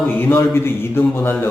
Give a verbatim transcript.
이 넓이도 이등분 하려고